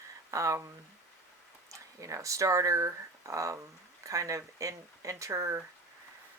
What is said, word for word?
um, you know, starter, um, kind of in, inter,